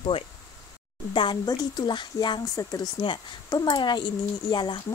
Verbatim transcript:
Dan begitulah yang seterusnya. Pembayaran ini ialah